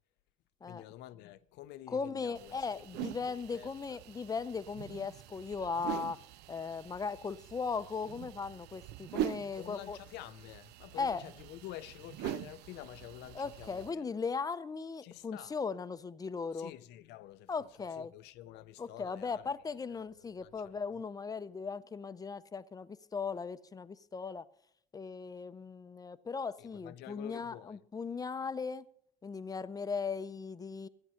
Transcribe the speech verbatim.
Quindi Eh, la domanda è come li come difendiamo questi è, dipende come, dipende come riesco io a, eh, magari col fuoco, come fanno questi, come, con un qua- qua- lanciafiamme? Ma poi eh, cioè, tipo tu esci col cane tranquilla, ma c'è un ok, lanciafiamme quindi le dietro. armi Ci sta. funzionano su di Sì, loro. sì, cavolo, se funziona. Sì, Ok, puoi uscire con una ok, pistola, le vabbè, a parte armi, che non, eh, sì, che poi vabbè, uno lanciafiamme. magari deve anche immaginarsi anche una pistola, averci una pistola, ehm, però Sì, puoi sì, un, immaginare quello che pugna- vuoi. un pugnale, quindi mi armerei di